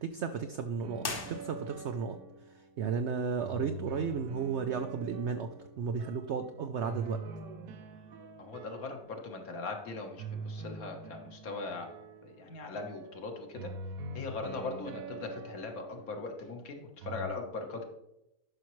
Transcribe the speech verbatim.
تكسب فتكسب النقط، تخسر فتخسر نقط. يعني انا قريت قريب ان هو ليه علاقه بالادمان اكتر، هما بيخلوك تقعد اكبر عدد وقت. هو ده الغرض برضو، ما انت الالعاب دي لو مش بتبص لها كمستوى يعني عالمي وبطولات وكده، هي غرضها برضو انك تفضل فاتح اللعبه اكبر وقت ممكن وتتفرج على اكبر قدر